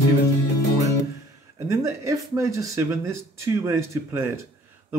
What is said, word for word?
activity for it. And then the F major seven, there's two ways to play it. The